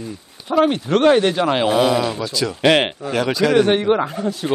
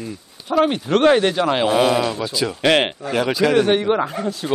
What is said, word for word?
사람이 들어가야 되잖아요. 아, 맞죠. 예. 네. 약을 쳐야 그래서 되니까. 이건 안 하시고